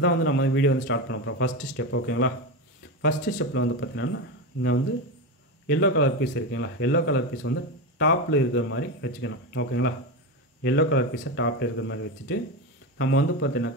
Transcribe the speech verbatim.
அதான் வந்து நம்ம வீடியோ வந்து ஸ்டார்ட் பண்ண போகிறோம். ஃபஸ்ட்டு ஸ்டெப் ஓகேங்களா. ஃபஸ்ட்டு ஸ்டெப்பில் வந்து பார்த்திங்கன்னா இங்கே வந்து எல்லோ கலர் பீஸ் இருக்குங்களா, எல்லோ கலர் பீஸ் வந்து டாப்பில் இருக்கிற மாதிரி வச்சுக்கணும் ஓகேங்களா. எல்லோ கலர் பீஸை டாப்பில் இருக்கிற மாதிரி வச்சுட்டு நம்ம வந்து பார்த்தீங்கன்னா